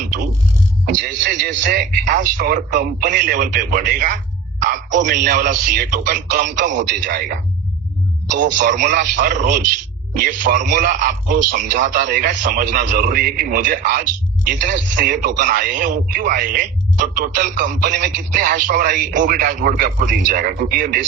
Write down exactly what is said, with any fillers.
जैसे जैसे cash power company level पे बढ़ेगा आपको मिलने वाला सीए टोकन कम कम होते जाएगा। तो वो फॉर्मूला हर रोज ये फॉर्मूला आपको समझाता रहेगा। समझना जरूरी है कि मुझे आज इतने सीए टोकन आए हैं, वो क्यों आए हैं, तो टोटल कंपनी में कितने हैश पावर आई वो भी डैशबोर्ड पे आपको दिख जाएगा, क्योंकि ये